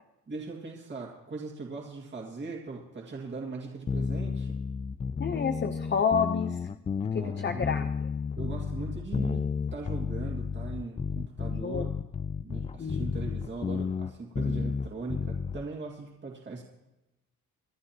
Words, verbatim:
Deixa eu pensar, coisas que eu gosto de fazer para te ajudar numa dica de presente. É, seus hobbies, o que que te Ah, agrada? eu gosto muito de estar jogando, estar em computador, Jogo. assistindo televisão, adoro assim, coisa de eletrônica. Também gosto de praticar